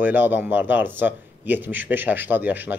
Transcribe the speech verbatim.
Elə adamlarda artısa yetmiş beş səksən yaşına